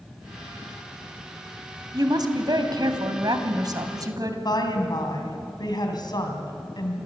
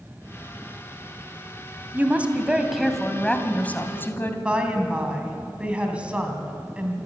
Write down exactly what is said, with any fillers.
You must be very careful in wrapping yourself as you go. By and by they had a son, and